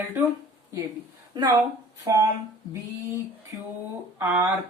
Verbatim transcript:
to A B. Now form B Q R